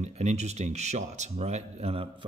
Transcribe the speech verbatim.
an interesting shot, right? And a